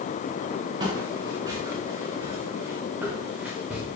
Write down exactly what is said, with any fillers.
(no speech)